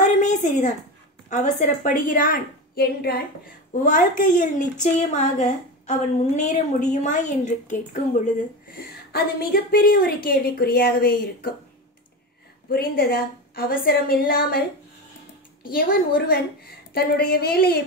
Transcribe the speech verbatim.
எல்லாருமே சரிதான். அவசரப்படுகிறான் என்றால் வாழ்க்கையில் நிச்சயமாக அவன் முன்னேற முடியுமா என்று கேட்கும் பொழுது அது மிகப்பெரிய ஒரு கேள்விக்குறியாகவே இருக்கும். புரிந்ததா? அவசரம் இல்லாமல் எவன் ஒருவன் தன்னுடைய வேலையை